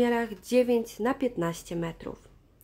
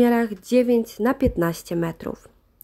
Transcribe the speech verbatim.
rozmiarach dziewięć na piętnaście metrów.